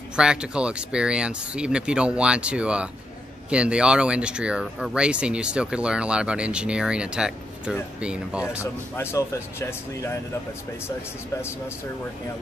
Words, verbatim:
practical experience. Even if you don't want to uh, get in the auto industry or, or racing, you still could learn a lot about engineering and tech through yeah. being involved. Yeah, so myself as chassis lead, I ended up at SpaceX this past semester working on